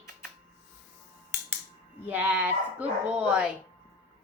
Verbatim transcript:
Yes, good boy.